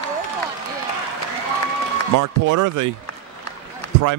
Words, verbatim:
Mark Porter, the